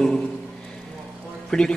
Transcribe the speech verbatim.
pretty